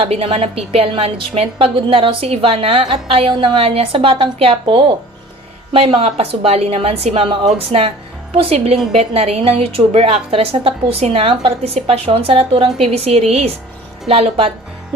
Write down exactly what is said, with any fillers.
Sabi naman ng P P L management, pagod na raw si Ivana at ayaw na nga niya sa Batang Quiapo. May mga pasubali naman si Mama Ogs na posibleng bet na rin ng YouTuber actress na tapusin na ang partisipasyon sa naturang T V series. Lalo pat